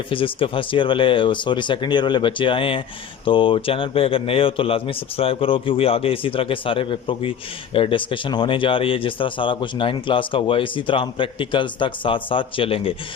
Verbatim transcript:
Physics के first year वाले sorry second year वाले बच्चे आए हैं तो चैनल पे अगर नए हो तो लाजमी सब्सक्राइब करो, क्योंकि आगे इसी तरह के सारे पेपरों की डिस्कशन होने जा रही है। जिस तरह सारा कुछ नाइन क्लास का हुआ है इसी तरह हम प्रैक्टिकल्स तक साथ साथ चलेंगे।